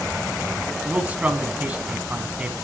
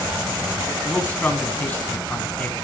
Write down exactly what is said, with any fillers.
A little strong to the patient on the table.